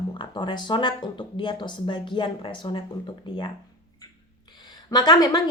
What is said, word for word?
atau resonate untuk dia atau sebagian resonate untuk dia. Maka memang